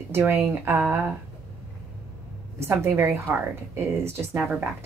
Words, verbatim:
doing uh, something very hard is just never back down.